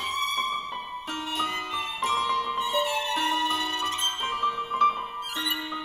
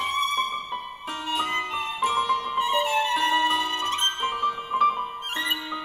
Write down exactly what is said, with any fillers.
(no speech)